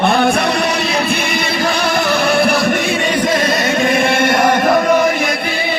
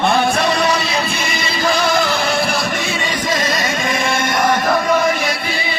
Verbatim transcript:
Azam